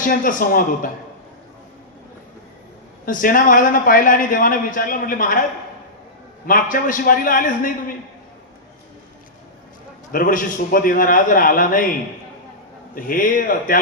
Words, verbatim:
पक्षांचा संवाद होता. सेना महाराजांना पाहिलं आणि देवानं विचारलं, म्हटले महाराज मागच्या वर्षी वारीला आलेच नाही तुम्ही, दरवर्षी सोबत येणारा जर आला नाही तर हे त्या